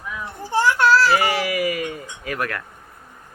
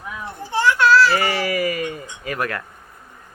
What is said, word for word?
ए हे बघा